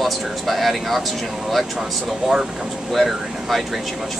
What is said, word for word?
clusters by adding oxygen or electrons, so the water becomes wetter and it hydrates you much